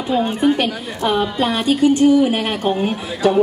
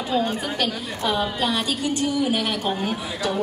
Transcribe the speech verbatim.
ทงซึ่งเป็นปลาที่ขึ้นชื่อนะคะของ